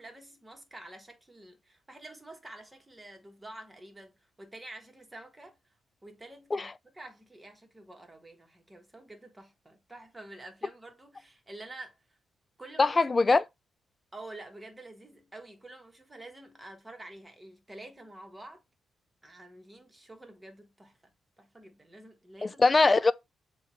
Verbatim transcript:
لابس ماسك على شكل، واحد لابس ماسك على شكل ضفدعة تقريبا، والتاني على شكل سمكة، والتالت كان مش فاكرة على شكل ايه، على شكل بقرة باين او حاجة كده. بس هو بجد تحفة تحفة من الافلام برضو اللي انا كل ما ضحك بشوف. بجد. اه لا بجد لذيذ قوي، كل ما بشوفها لازم اتفرج عليها. التلاتة مع بعض عاملين شغل بجد تحفة تحفة جدا، لازم لازم. استنى،